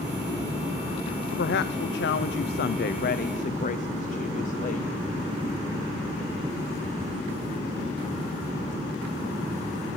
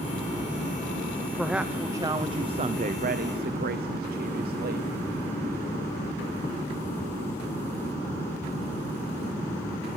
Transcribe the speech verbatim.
Perhaps we'll challenge you someday, Ready, said Grace mischievously.